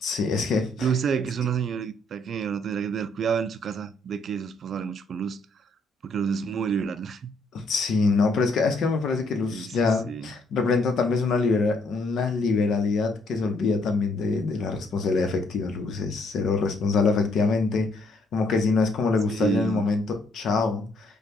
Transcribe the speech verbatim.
Sí, es que Y usted ve que es una señorita que uno tendría que tener cuidado en su casa de que su esposa hable mucho con Luz, porque Luz es muy liberal. sí, no, pero es que, es que me parece que Sí, Luz sí, ya sí. representa tal vez una, libera- una liberalidad que se olvida también de, de la responsabilidad afectiva. Luz es cero responsable afectivamente, como que si no es como le gusta a ella en el Sí, momento, chao.